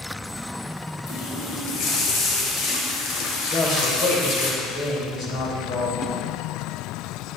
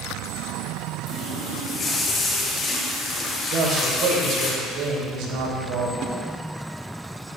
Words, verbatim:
Just the footage of the game is not involved.